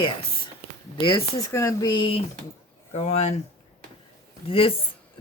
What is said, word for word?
Yes, this is going to be going, this